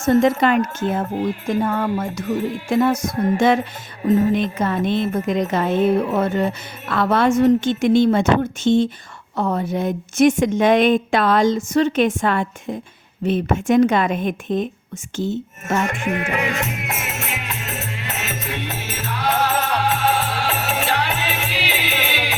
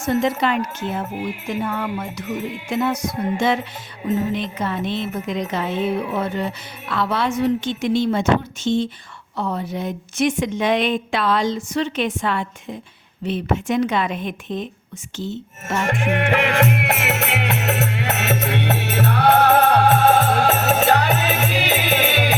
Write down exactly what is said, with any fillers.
सुंदरकांड किया वो इतना मधुर, इतना सुंदर उन्होंने गाने वगैरह गाए और आवाज़ उनकी इतनी मधुर थी और जिस लय ताल सुर के साथ वे भजन गा रहे थे उसकी बात ही नहीं।